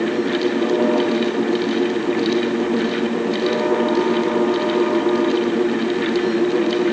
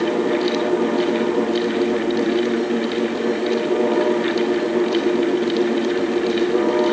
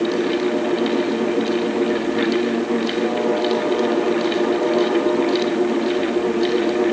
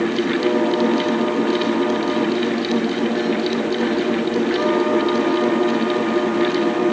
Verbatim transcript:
(no speech)